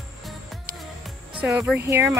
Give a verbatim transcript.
So over here, my